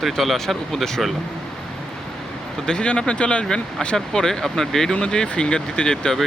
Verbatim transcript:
চলে আসার উপদেশ রইল। তো দেশের জন্য আপনি চলে আসবেন, আসার পরে আপনার ডেট অনুযায়ী ফিঙ্গার দিতে যেতে হবে।